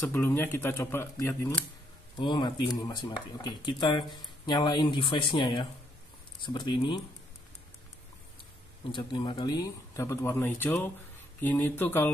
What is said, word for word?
Sebelumnya kita coba lihat ini. Oh, mati ini, masih mati. Oke, kita nyalain device-nya ya. Seperti ini. Pencet lima kali, dapat warna hijau. Ini tuh kalau